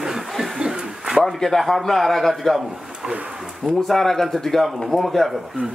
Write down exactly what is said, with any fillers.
bandi keta haruna araga digamu musa araga digamu moma ke afeba